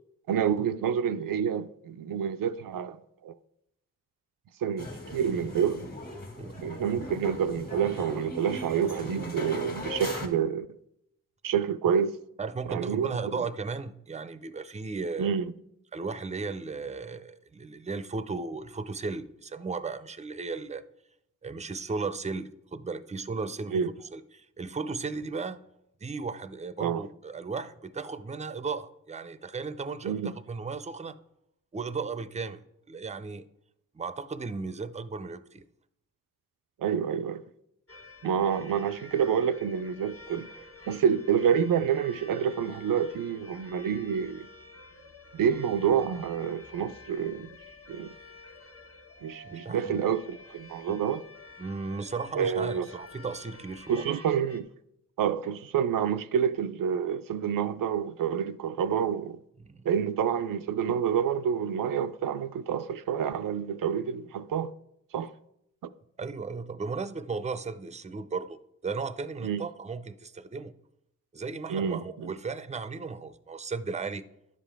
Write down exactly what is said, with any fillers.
أنا وجهة نظري إن هي مميزاتها أحسن كتير من عيوبها. إحنا ممكن نقدر نتلافى ونتلاشى عيوبها دي ب- بشكل بشكل كويس. عارف ممكن تضيفوا فاهمني؟ لها اضاءه كمان، يعني بيبقى فيه آه، مم. الواح اللي هي ال- اللي هي الفوتو الفوتو سيل بيسموها بقى، مش اللي هي ال- مش السولار سيل. خد بالك في سولار سيل وفي أيوه. فوتو سيل. الفوتو سيل دي بقى دي واحد برضو أه. الواح بتاخد منها اضاءه. يعني تخيل انت منشأ مم. بتاخد منه ميه سخنه واضاءه بالكامل. يعني بعتقد الميزات اكبر من العيوب كتير. أيوه أيوه أيوه. ما ما أنا عشان كده بقول لك إن الميزات، بس الغريبة إن أنا مش قادر أفهم لحد دلوقتي هم ليه ليه الموضوع آه، في مصر مش مش مش مش داخل عارف. قوي في في الموضوع دوت. مم، بصراحه مش عارف، آه، في تقصير كبير في الموضوع. خصوصا اه خصوصا مع مشكلة ال- سد النهضة وتوليد الكهرباء و... لأن طبعا سد النهضة ده برضو المية وبتاع ممكن تأثر شوية على توليد المحطات، صح؟ ايوه ايوه. طب بمناسبه موضوع سد السدود برضو، ده نوع تاني من مم. الطاقه ممكن تستخدمه. زي ما احنا ما مم. هو بالفعل احنا عاملينه. ما هو ما هو السد العالي